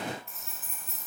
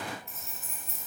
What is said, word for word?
(no speech)